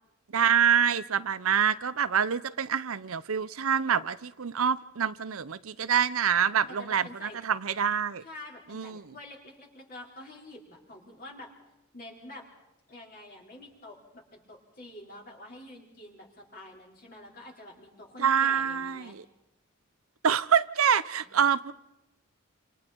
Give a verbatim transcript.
ได้สบายมากก็แบบว่าหรือจะเป็นอาหารเหนือฟิวชั่นแบบว่าที่คุณอ้อนำเสนอเมื่อกี้ก็ได้นะแบบโรงแรมเขาน่าจะทำให้ได้ใช่แบบเป็นใส่อืมถ้วยเล็กๆๆๆแล้วก็ให้หยิบอะของคุณอ้วนแบบเน้นแบบยังไงอะไม่มีโต๊ะแบบเป็นโต๊ะจีนเนาะแบบว่าให้ยืนกินแบบสไตล์นั้นใช่ไหมแล้วก็อาจจะแบบมีโต๊ะคนใช่ แก่อย่างงี้ไหม ตอนแก่เออ